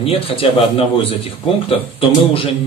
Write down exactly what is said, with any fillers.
нет хотя бы одного из этих пунктов, то мы уже